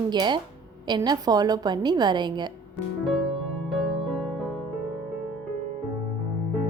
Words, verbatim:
நீங்கள் என்ன ஃபாலோ பண்ணி வரைங்க.